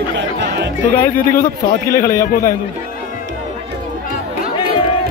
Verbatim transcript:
तो गाइस ये देखो सब साथ के लिए खड़े हैं, आपको बताएं तो